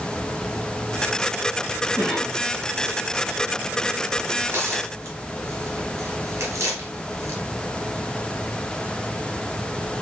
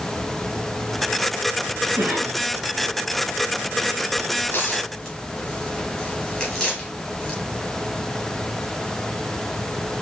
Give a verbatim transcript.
(no speech)